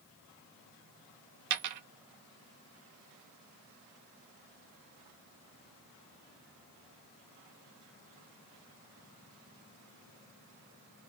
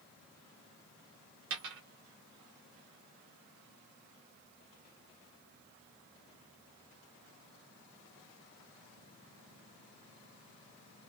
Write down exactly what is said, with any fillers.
(no speech)